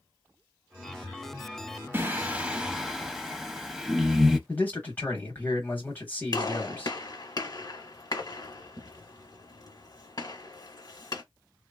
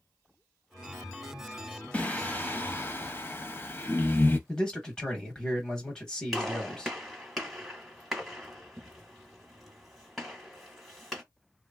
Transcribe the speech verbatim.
The district attorney appeared as much at sea as the others.